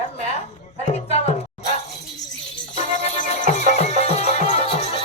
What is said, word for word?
పరిగెత్తామని